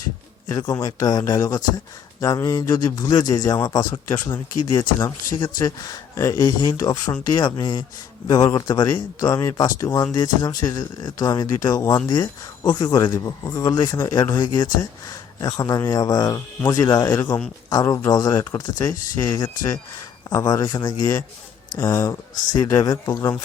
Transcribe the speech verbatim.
এরকম একটা ডায়লগ আছে, যে আমি যদি ভুলে যাই যে আমার পাসওয়ার্ডটি আসলে আমি কী দিয়েছিলাম, সেক্ষেত্রে এই হিন্ট অপশনটি আমি ব্যবহার করতে পারি। তো আমি পাঁচটি ওয়ান দিয়েছিলাম, সে তো আমি দুইটা ওয়ান দিয়ে ওকে করে দিব। ওকে করলে এখানে অ্যাড হয়ে গিয়েছে। এখন আমি আবার মজিলা এরকম আরও ব্রাউজার অ্যাড করতে চাই, সেক্ষেত্রে আবার এখানে গিয়ে সি ড্রাইভের প্রোগ্রাম